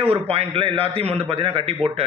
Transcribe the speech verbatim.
ஒரு பாயிண்ட்ல எல்லாத்தையும் வந்து பாத்தீங்கன்னா கட்டி போட்டாரு.